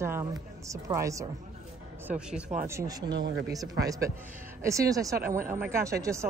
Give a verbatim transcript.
um, surprise her. So if she's watching, she'll no longer be surprised. But as soon as I saw it, I went, oh my gosh, I just saw